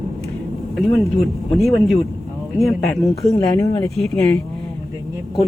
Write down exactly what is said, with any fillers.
วันนี้วันหยุดวันนี้วันหยุดนี่มันแปดโมงครึ่งแล้วนี่มันวันอาทิตย์ไงคน